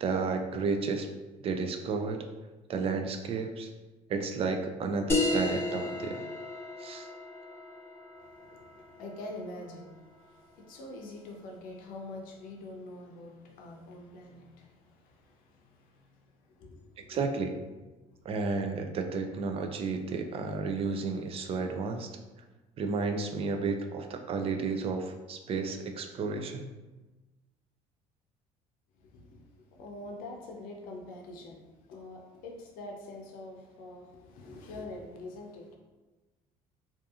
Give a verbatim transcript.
the creatures they discovered, the landscapes. It's like another planet out there. I can imagine. It's so easy to forget how much we don't know about our own planet. Exactly. And the technology they are using is so advanced. Reminds me a bit of the early days of space exploration. Oh, that's a great comparison. Uh, it's that sense of uh, pioneering, isn't it?